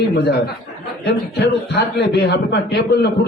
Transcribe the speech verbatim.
મજા આવે એમ ખેડૂત ખાટલે બે આપણી પાસે ટેબલ ને